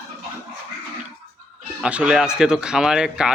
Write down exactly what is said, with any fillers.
আসলে আজকে তো খামারে